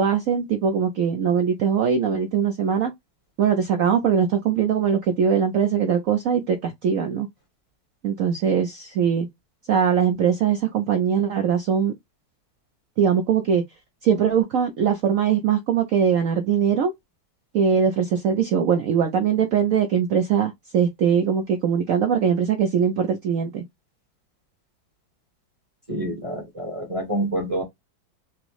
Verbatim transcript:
hacen, tipo como que no vendiste hoy, no vendiste una semana, bueno, te sacamos porque no estás cumpliendo como el objetivo de la empresa, que tal cosa, y te castigan, ¿no? Entonces, sí, o sea, las empresas, esas compañías, la verdad son, digamos, como que siempre buscan la forma es más como que de ganar dinero que de ofrecer servicio. Bueno, igual también depende de qué empresa se esté como que comunicando, porque hay empresas que sí le importa el cliente. Sí, la, la verdad concuerdo